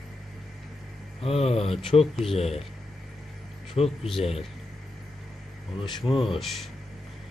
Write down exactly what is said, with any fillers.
Aa, çok güzel. Çok güzel. Oluşmuş.